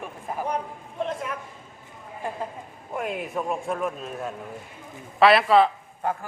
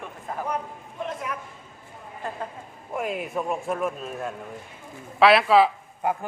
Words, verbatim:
ว่าโทรศัพท์โอ้ยสกลกสลดเหมือนกันเลยปลายังเกาะ